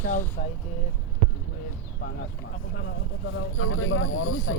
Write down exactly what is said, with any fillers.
বিশাল সাইজের পাঙাশ মাছ। বড় সাইজ